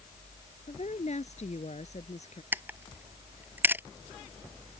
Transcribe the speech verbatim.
"How very nasty you are," said Miss Carey.